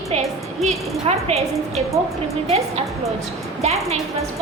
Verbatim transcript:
Her presence evoked tremendous applause. That night was